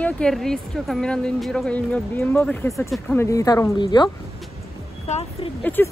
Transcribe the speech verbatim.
Io che rischio camminando in giro con il mio bimbo perché sto cercando di editare un video. E ci